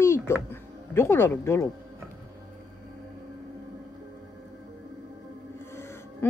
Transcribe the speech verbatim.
いいと。どこだろう、ドロップ。